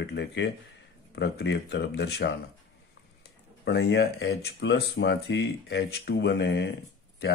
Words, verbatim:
એટલે કે પ્રક્રિયક તરફ દર્શાવવાના. પણ અહીંયા એચ પ્લસ માંથી એચ ટુ બને